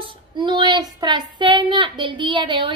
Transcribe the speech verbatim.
Nuestra escena del día de hoy